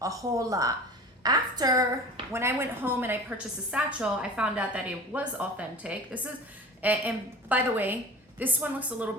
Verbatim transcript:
a whole lot. After, when I went home and I purchased a satchel, I found out that it was authentic. This is, and by the way, this one looks a little